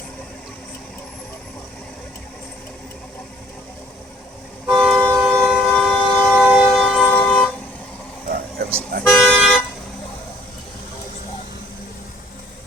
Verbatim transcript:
Alright, that was nice.